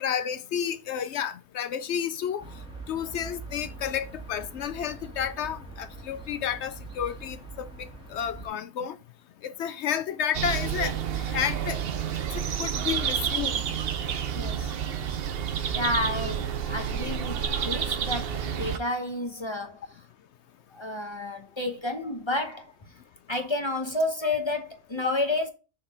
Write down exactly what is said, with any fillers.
privacy uh, yeah privacy issue too, since they collect personal health data. Absolutely, data security, it's a big uh, concern. It's a health data is a hacked, it could be misused. Yes. Yeah, I agree with this that data is uh, uh, taken, but I can also say that nowadays